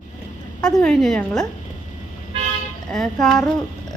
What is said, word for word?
അത് കഴിഞ്ഞ് ഞങ്ങൾ കാറ്